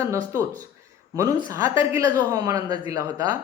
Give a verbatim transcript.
नसतोच. म्हणून सहा तारखेला जो हवामान अंदाज दिला होता